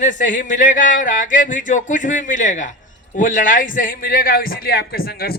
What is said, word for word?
से ही मिलेगा और आगे भी जो कुछ भी मिलेगा वो लड़ाई से ही मिलेगा। इसीलिए आपके संघर्ष